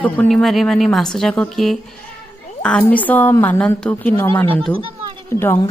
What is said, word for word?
पूर्णिमा रे माने मास जाक किए आमिष मानतु कि न मानतु डंगा